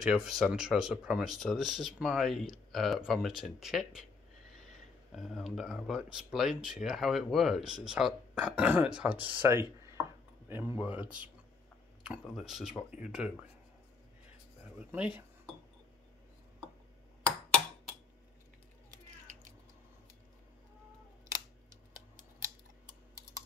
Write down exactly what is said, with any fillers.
Video for Santa, as I promised. So this is my uh, vomiting chick, and I will explain to you how it works. It's hard, it's hard to say in words, but this is what you do. Bear with me.